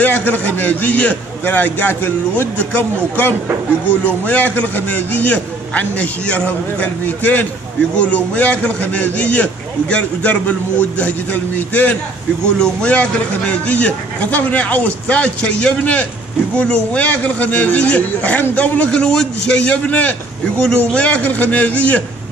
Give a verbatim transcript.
مياه الخنيزية درجات الود كم وكم، يقولوا مياه الخنيزية عن نشيرهم قتل مئتين، يقولوا مياه الخنيزية ودرب المودة قتل مئتين، يقولوا مياه الخنيزية خطفنا عوستاج شيبنا، يقولوا مياه الخنيزية احنا قبلك الود شيبنا، يقولوا مياه الخنيزية